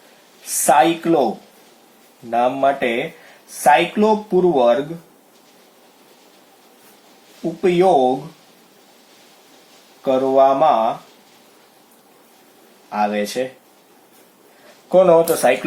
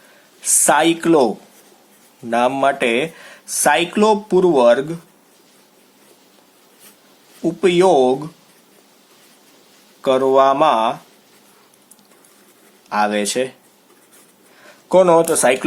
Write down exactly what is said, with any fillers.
સાયક્લો નામ માટે સાયક્લો પૂર્વવર્ગ ઉપયોગ કરવામાં આવે છે. કોનો? તો સાયક્લો